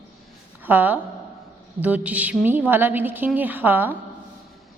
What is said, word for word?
हा, दो चश्मी वाला भी लिखेंगे हा,